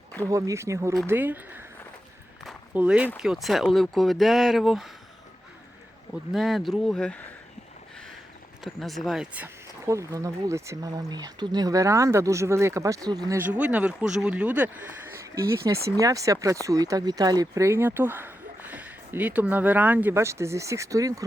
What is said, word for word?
Кругом їхні городи, оливки, оце оливкове дерево. Одне, друге, так називається. Холодно на вулиці, мама мія. Тут у них веранда дуже велика. Бачите, тут вони живуть, наверху живуть люди. І їхня сім'я вся працює. Так в Італії прийнято. Літом на веранді, бачите, зі всіх сторін